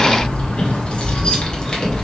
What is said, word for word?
(no speech)